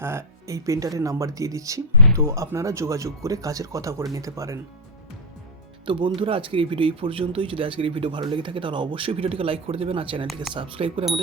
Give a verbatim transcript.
এই পেন্টারের নাম্বার দিয়ে দিচ্ছি, তো আপনারা যোগাযোগ করে কাজের কথা করে নিতে পারেন। তো বন্ধুরা, আজকের এই ভিডিও এই পর্যন্তই। যদি আজকের এই ভিডিও ভালো লেগে থাকে তাহলে অবশ্যই ভিডিওটিকে লাইক করে দেবেন আর চ্যানেলটিকে সাবস্ক্রাইব করে আমাদের